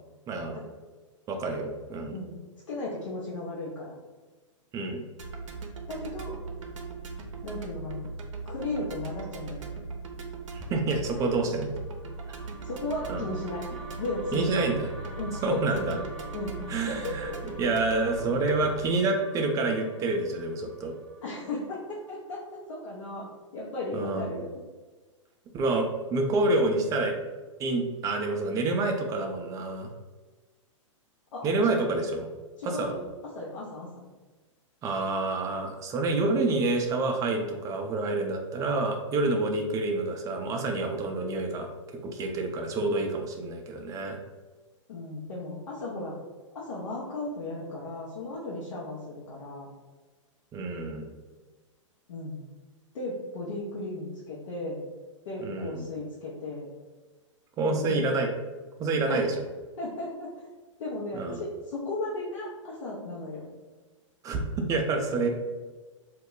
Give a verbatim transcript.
なるほど。わかるよ。うん。うん、つけないと気持ちが悪いから。うん。だけど、なんていうのかな、クリームと混ざっちゃうんだよ。いや、そこどうしてんの？そこは気にしない。うん、気にしないんだ。うん、そうなんだ。うん、いやー、それは気になってるから言ってるでしょ、でもちょっと。そうかな。やっぱりわかる。まあ、無香料にしたらいい。あ、でもその寝る前とかだもんな。寝る前とかでしょ。朝。朝、朝、朝。あー、それ夜にね、シャワー入るとかお風呂入るんだったら、夜のボディクリームがさ、もう朝にはほとんど匂いが結構消えてるからちょうどいいかもしれないけどね。うん、でも朝ほら、朝ワークアウトやるから、その後にシャワーするから、うん。うん。で、ボディクリームつけて、で、う香ん。水つけて、香水いらない。香水いらないでしょ。でもね、う私、ん。そこまでが朝なのよ。いや、それ、